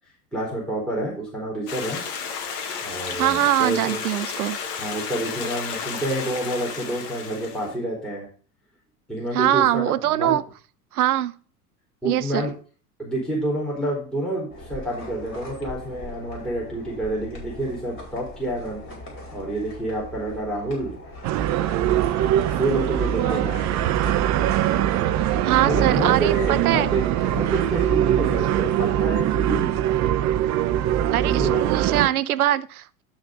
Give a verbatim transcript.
Class में topper है, उसका नाम ऋषभ है। हाँ और हाँ हाँ, वो जानती हूँ उसको। हाँ, उसका ऋषि नाम सुनते हैं, दोनों बहुत अच्छे दोस्त हैं, घर के पास ही रहते हैं। लेकिन मैं बिल्कुल हाँ, उसका वो ना- दोनों। मन हाँ। वो यस मैं सर। देखिए, दोनों मतलब दोनों शैतानी करते हैं, दोनों क्लास में अनवांटेड एक्टिविटी करते हैं, लेकिन देखिए ऋषभ टॉप किया है मैम। और ये देखिए आपका लड़का राहुल, वो फेल होते हुए देख रहे हैं। हाँ तो सर, यहाँ से अरे पता यहाँ है। पे यहाँ पे इसका स्कूल कैसा है, मतलब लगता है कि। अरे स्कूल से आने के बाद